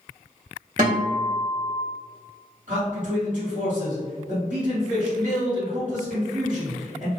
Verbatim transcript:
Caught between the two forces, the beaten fish milled in hopeless confusion, and